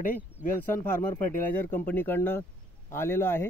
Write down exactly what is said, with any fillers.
वेल्सन farmer fertiliser कंपनीकडनं आलेलो आहे।